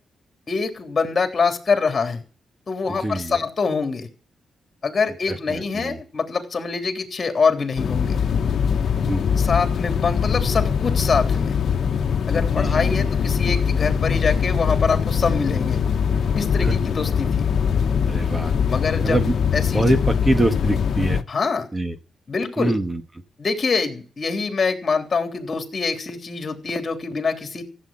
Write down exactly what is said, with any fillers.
एक बंदा क्लास कर रहा है, तो वहाँ पर जी, सातों होंगे। अगर एक नहीं है, डेफ़िनेटली। मतलब समझ लीजिए कि छह और भी नहीं होंगे। हुँ, साथ में बंक मतलब सब कुछ साथ में। अगर पढ़ाई है, तो किसी एक के घर पर ही जाके वहाँ पर आपको सब मिलेंगे। इस तरीके की दोस्ती थी। अरे वाह! मगर जब मतलब ऐसी बहुत ही पक्की दोस्ती दिखती है। हाँ, जी। बिल्कुल। हुँ, हुँ, हुँ। देखिए, यही मैं एक मानता हूँ कि दोस्ती एक ऐसी चीज़ होती है जो कि बिना किसी